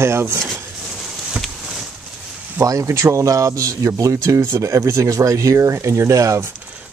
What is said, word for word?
have volume control knobs, your Bluetooth, and everything is right here, and your nav.